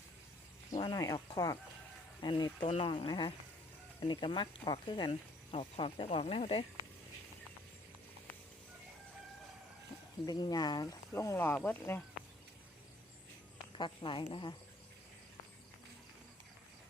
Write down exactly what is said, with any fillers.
วัวหน่อยออกคอกอันนี้ตัวน้องนะคะอันนี้ก็มักออกคือกันออกคอกจะออกแล้วเด้ดึงหญ้าลงหล่อเบิดเลยคักหลายนะคะ